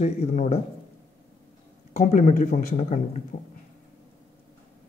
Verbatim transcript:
இதனோட காம்ப்ளிமெண்டரி ஃபங்க்ஷனை கண்டுபிடிப்போம்.